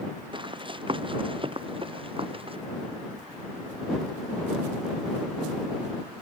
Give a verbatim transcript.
(no speech)